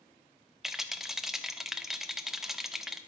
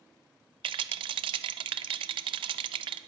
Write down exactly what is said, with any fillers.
(no speech)